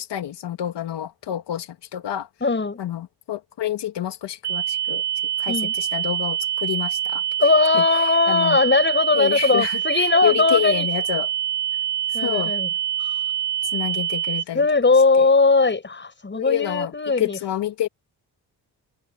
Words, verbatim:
したり、その動画の投稿者の人が、うん、あのこ、これについてもう少し詳しく解説した動画を作りましたとか言って、うん、ああ、なるほど、なるほど。次のより丁寧なやつを、そう、つなげてくれたりとかして、すごい。そういうのをいくつも見て